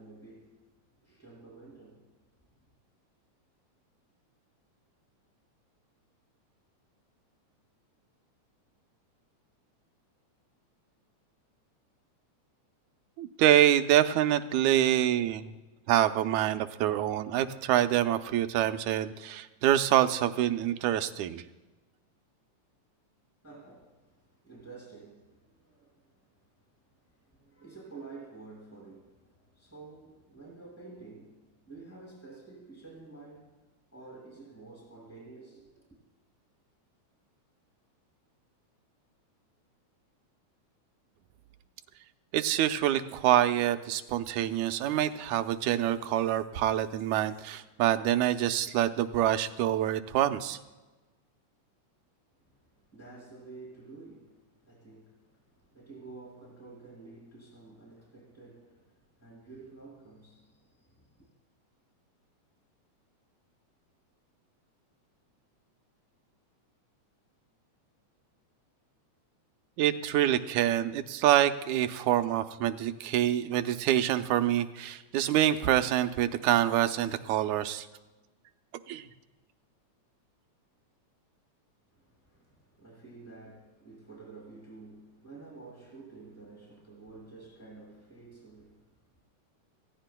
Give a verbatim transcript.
lebih contohnya They definitely have a mind of their own. I've tried them a few times and the results have been interesting. Interesting. It's a polite word for it. So, when you're painting, do you have a specific vision in mind or is it more spontaneous? It's usually quiet, spontaneous. I might have a general color palette in mind, but then I just let the brush go where it wants. That's the way to do it, I think. Letting go of control can lead to some unexpected and beautiful outcomes. It really can. It's like a form of medica- meditation for me, just being present with the canvas and the colors. I feel that with photography too. When I'm out shooting, the rest of the world just kind of fades away.